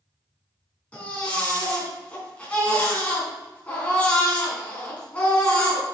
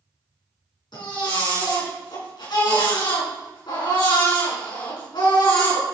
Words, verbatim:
(no speech)